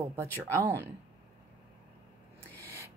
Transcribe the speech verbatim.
but your own.